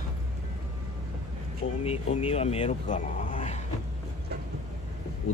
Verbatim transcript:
海、海は見えるかな。